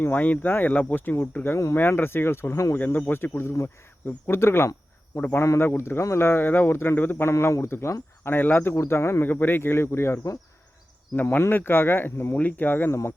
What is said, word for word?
வாங்கிட்டு தான் எல்லா போஸ்டிங் விட்டுருக்காங்க. உண்மையான ரசிகர்கள் சொல்லுங்கள், உங்களுக்கு எந்த போஸ்டிங் கொடுத்துருக்கு கொடுத்துருக்கலாம், உங்கள்கிட்ட பணம் இருந்தால் கொடுத்துருக்கலாம், இல்லை ஏதாவது ஒருத்தர் ரெண்டு பேருக்கு பணம்லாம் கொடுத்துருக்கலாம். ஆனால் எல்லாத்துக்கும் கொடுத்தாங்கன்னா மிகப்பெரிய கேள்விக்குறியாக இருக்கும். இந்த மண்ணுக்காக, இந்த மொழிக்காக, இந்த மக்